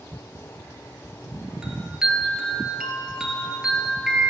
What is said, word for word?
(no speech)